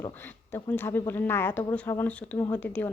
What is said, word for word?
তখন ঝাঁপি বলে, না, এত বড় সর্বনাশ তুমি হতে দিও না।